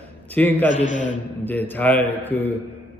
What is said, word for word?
지금까지는 이제 잘 그